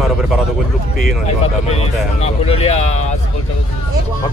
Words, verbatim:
Ero preparato quel luppino, di guarda, me lo tengo. No, quello lì ha svoltato tutto.